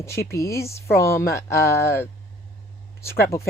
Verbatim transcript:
chippies from uh, Scrapbook